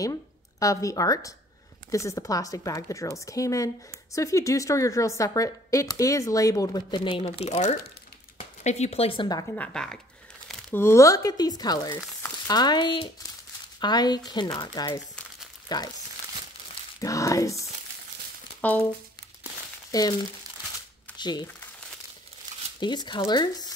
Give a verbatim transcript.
of the art. This is the plastic bag the drills came in. So if you do store your drills separate, it is labeled with the name of the art if you place them back in that bag. Look at these colors. I, I cannot, guys, guys, guys. O M G. These colors